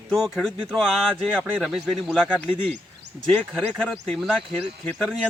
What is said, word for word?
તો ખેડૂત મિત્રો, આ જે આપણે રમેશભાઈની મુલાકાત લીધી, જે ખરેખર તેમના ખેતરની